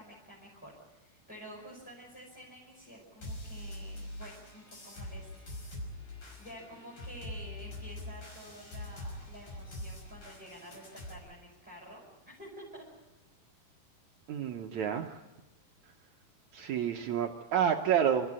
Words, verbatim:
gráfica mejor. Pero justo en esa escena inicial como que fue un poco molesto. Ya como que empieza toda la, la emoción cuando llegan a rescatarlo en el carro. Mm, ya. Sí, sí. me ac- Ah, claro.